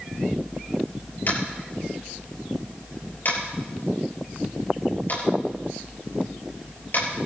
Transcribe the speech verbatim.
(no speech)